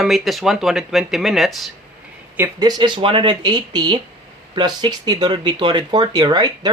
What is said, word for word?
make this one two hundred twenty minutes. If this is one hundred eighty plus sixty, that would be two hundred forty, right?